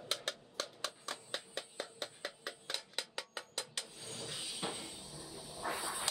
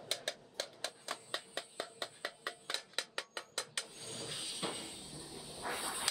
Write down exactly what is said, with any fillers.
(no speech)